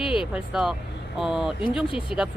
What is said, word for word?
벌써 어, 윤종신 씨가